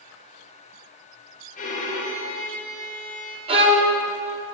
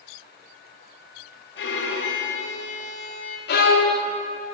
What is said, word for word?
(no speech)